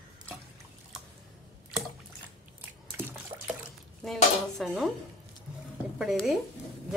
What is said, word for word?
నేను పోసాను. ఇప్పుడు ఇది